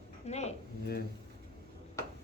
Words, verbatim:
네. 예.